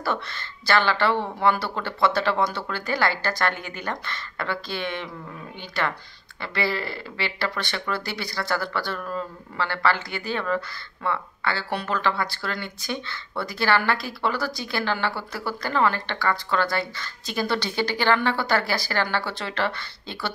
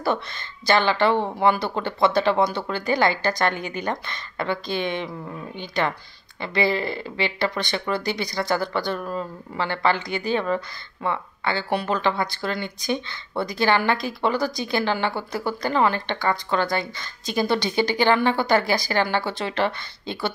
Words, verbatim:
তো জানলাটাও বন্ধ করে পর্দাটা বন্ধ করে দিয়ে লাইটটা চালিয়ে দিলাম। এবার কি ইটা বেডটা পরিষ্কার করে দিই, বিছানা চাদর পাজর মানে পাল্টিয়ে দিই। এবার আগে কম্বলটা ভাঁজ করে নিচ্ছি। ওদিকে রান্না কি বলো তো, চিকেন রান্না করতে করতে না অনেকটা কাজ করা যায়। চিকেন তো ঢেকে ঢেকে রান্না করতে, আর গ্যাসে রান্না করছে ওইটা ই করতে